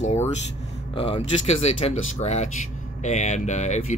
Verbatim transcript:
floors, uh, just because they tend to scratch, and uh, if you